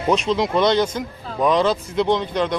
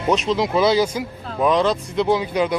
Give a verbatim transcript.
Hoş buldum, kolay gelsin. Baharat sizde bu on ikilerden